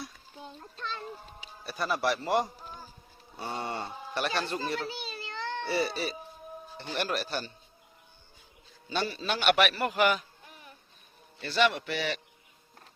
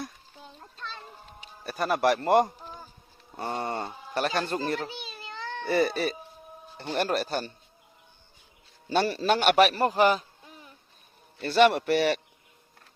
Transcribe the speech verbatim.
Ethana baik mo. Ah, kalau kan zuk ngir. Eh eh, hong an ro ethan. Nang nang abaik mo ha. Exam pe